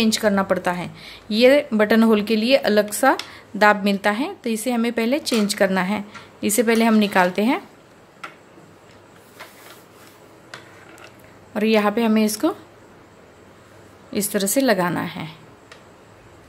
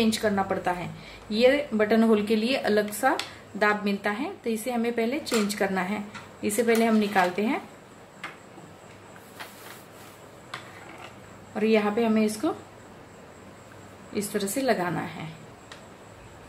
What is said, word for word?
Change करना पड़ता है। ये बटन होल के लिए अलग सा दाब मिलता है, तो इसे हमें पहले चेंज करना है। इसे पहले हम निकालते हैं और यहाँ पे हमें इसको इस तरह से लगाना है।